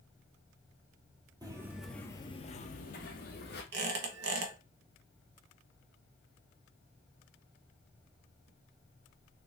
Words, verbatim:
(no speech)